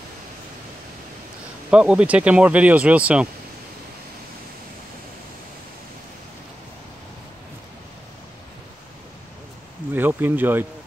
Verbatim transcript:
But we'll be taking more videos real soon. We hope you enjoyed.